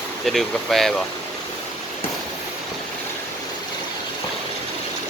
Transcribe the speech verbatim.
จะดื่มกาแฟบ่